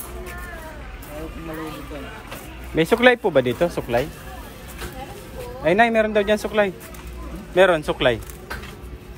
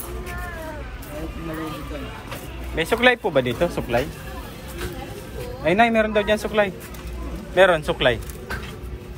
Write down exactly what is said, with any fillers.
May suklay po ba dito? Suklay? Ay, nay, meron daw dyan suklay. Meron, suklay.